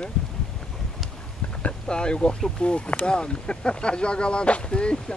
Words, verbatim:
Tá, eu gosto pouco, sabe? Joga lá no peito.